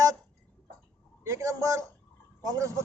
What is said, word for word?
एक नंबर काँग्रेस